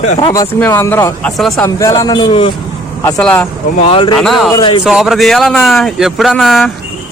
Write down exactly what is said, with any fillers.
ప్రభాస్ మేము అందరం అసలు చంపేయాలన్నా నువ్వు అసలు సూపర్ తీయాలన్నా ఎప్పుడన్నా